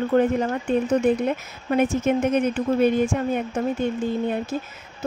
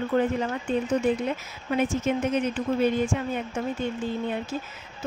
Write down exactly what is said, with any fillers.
করেছিলাম। আর তেল তো দেখলে মানে চিকেন থেকে যেটুকু বেরিয়েছে আমি একদমই তেল দিইনি আর কি। তো